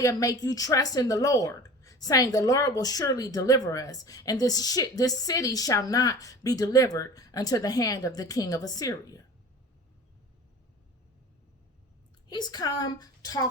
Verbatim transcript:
and make you trust in the Lord, saying, the Lord will surely deliver us, and this, sh- this city shall not be delivered unto the hand of the king of Assyria. He's come talking.